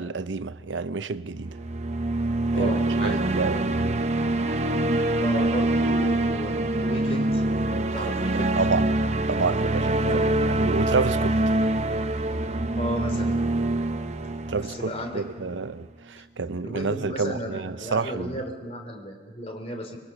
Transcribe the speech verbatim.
القديمة يعني مش الجديدة. اه مش عارف يعني ويكند طبعا طبعا يا باشا، وترافيس سكوت. اه مثلا ترافيس بس سكوت بقى عندك آه، كان ويكند منزل كام مثلا أغنية. الصراحة. الصراحة الاغنيه بسمعها الاغنيه بسمعها